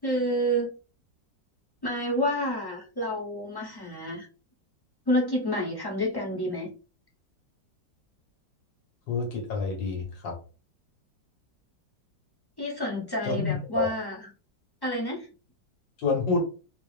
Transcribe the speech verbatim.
คือหมายว่าเรามาหาธุรกิจใหม่ทำด้วยกันดีไหมธุรกิจอะไรดีครับที่สนใจชวนแบบว่าอะไรนะชวนหุ้น